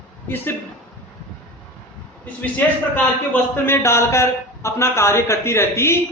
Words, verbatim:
इस इस विशेष प्रकार के वस्त्र में डालकर अपना कार्य करती रहती